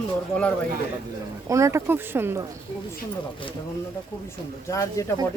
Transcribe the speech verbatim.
সুন্দর বলার বাইরে। ওনাটা খুব সুন্দর, খুবই সুন্দর হবে, ওনাটা খুবই সুন্দর, যার যেটা বডি